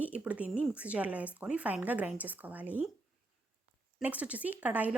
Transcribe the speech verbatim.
ఇప్పుడు దీన్ని మిక్సీ జార్లో వేసుకొని ఫైన్గా గ్రైండ్ చేసుకోవాలి. నెక్స్ట్ వచ్చేసి కడాయిలో